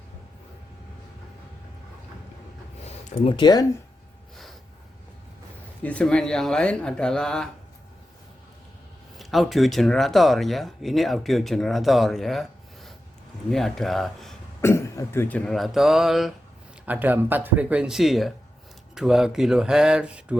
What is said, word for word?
Kemudian instrumen yang lain adalah audio generator ya. Ini audio generator ya. Ini ada audio generator, ada empat frekuensi ya. dua kilohertz,